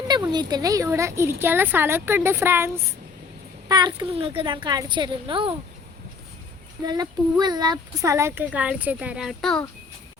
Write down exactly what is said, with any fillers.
എൻ്റെ മുന്നിൽ തന്നെ ഇവിടെ ഇരിക്കാനുള്ള സ്ഥലമൊക്കെ ഉണ്ട് ഫ്രണ്ട്സ്. പാർക്ക് നിങ്ങൾക്ക് ഞാൻ കാണിച്ചു തരുന്നു. നല്ല പൂവുള്ള സ്ഥലമൊക്കെ കാണിച്ചു തരാം കേട്ടോ.